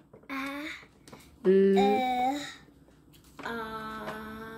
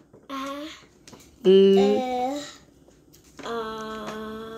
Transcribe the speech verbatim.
A. L. A.